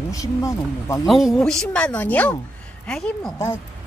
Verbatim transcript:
오십만 원 뭐 막. 어, 오십만 원이요? 응. 아니 뭐. 나